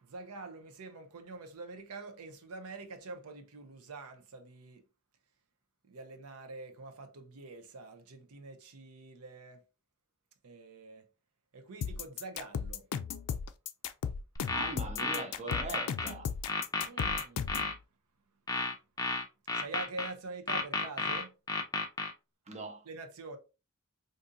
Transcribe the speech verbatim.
Zagallo mi sembra un cognome sudamericano e in Sud America c'è un po' di più l'usanza di, di allenare come ha fatto Bielsa, Argentina e Cile. E, e qui dico Zagallo. Mamma mia, corretta! Sai anche le nazionalità per caso? No. Le nazioni.